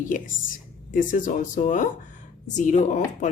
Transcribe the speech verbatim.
Yes, this is also a zero of polynomial.